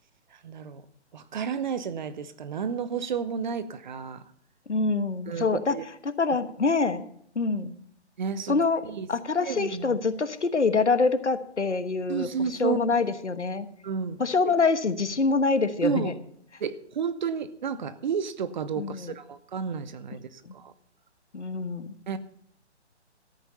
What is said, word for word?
なんだろう、わからないじゃないですか。何の保証もないから。うん、うん、そう、だでだからね、うん。ね、そこのに新しい人をずっと好きでいらられるかっていそうう保そうそう。証もないですよね。うん。保証もないし、自信もないですよそう。ね。で、ほんとになんかいい人かどうかすうん。ら分かんないじゃないですか。うん。え。